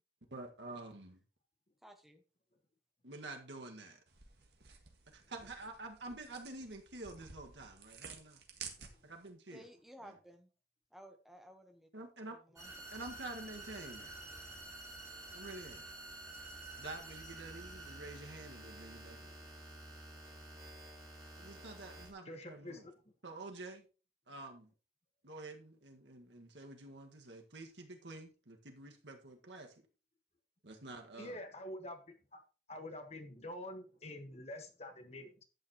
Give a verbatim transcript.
But um, caught you. We're not doing that. I, I, I, I've been I've been even killed this whole time, right? Haven't I? Like I've been killed. Yeah, you, you have been. I would I, I would admit. And, and I'm and I'm trying to maintain that. I really am. Doc, when you get that easy, just raise your hand a little bit. It's not that. It's not. Sure, sure. So O J, um, go ahead and, and, and say what you want to say. Please keep it clean. Let's keep it respectful and classy. Let's not. Uh, yeah, I would have been. I would have been done in less than a minute.